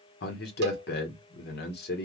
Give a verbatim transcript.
On his deathbed, with an unsteady